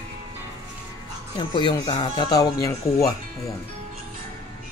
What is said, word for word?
Yan po yung uh, tatawag niyang kuwa. Ayan.